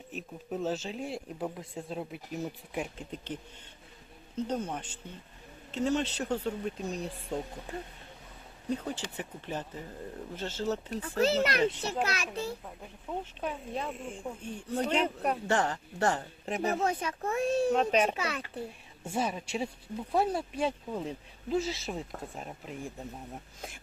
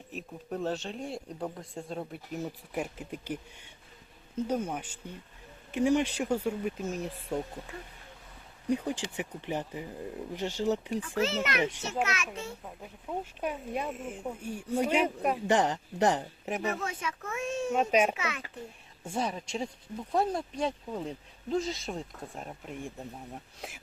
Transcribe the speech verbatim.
І купила желе, і бабуся зробить йому цукерки такі домашні. І нема з чого зробити мені соку. Не хочеться купляти, вже желатин все одно краще. Грушка, яблуко, ну, сливка. Я, да, да, треба натерти. Зараз, через буквально п'ять хвилин. Дуже швидко зараз приїде мама.